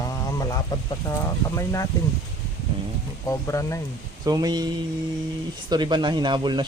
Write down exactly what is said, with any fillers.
Uh, malapad pa sa kamay natin. Hmm. Cobra na yun. So may history ba na hinabol na